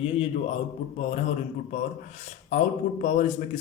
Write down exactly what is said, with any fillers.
ये ये जो आउटपुट पावर है और इनपुट पावर, आउटपुट पावर इसमें किस